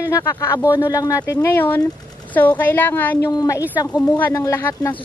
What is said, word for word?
Nakakaabono lang natin ngayon. So, kailangan yung mais ang kumuha ng lahat ng